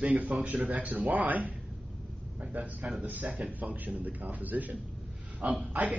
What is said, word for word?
being a function of x and y, right? That's kind of the second function in the composition. Um, I can